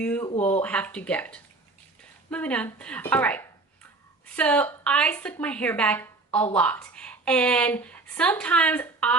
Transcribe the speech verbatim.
you will have to get. Moving on. All right. So I slick my hair back a lot. And sometimes I